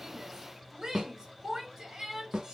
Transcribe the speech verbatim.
(no speech)